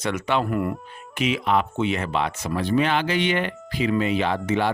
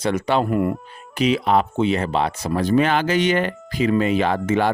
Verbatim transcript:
चलता हूँ कि आपको यह बात समझ में आ गई है। फिर मैं याद दिला